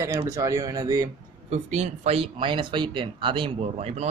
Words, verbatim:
கண்டுபிடிச்ச வேல்யூ என்னது? Fifteen, five, minus five, ten. அதையும் போடுறோம். இப்போ